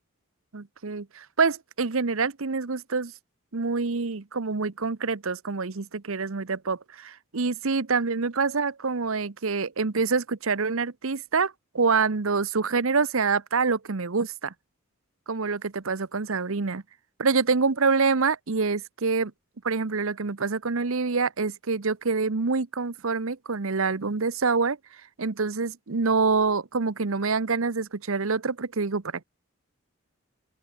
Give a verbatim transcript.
Okay, pues en general tienes gustos muy, como muy concretos, como dijiste que eres muy de pop. Y sí, también me pasa como de que empiezo a escuchar a un artista cuando su género se adapta a lo que me gusta, como lo que te pasó con Sabrina. Pero yo tengo un problema y es que, por ejemplo, lo que me pasa con Olivia es que yo quedé muy conforme con el álbum de Sour, entonces no, como que no me dan ganas de escuchar el otro porque digo, ¿para